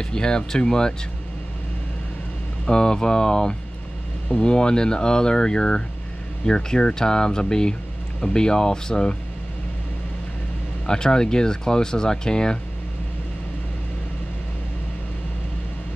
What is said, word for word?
If you have too much of um, one than the other, your your cure times will be will be off. So I try to get as close as I can.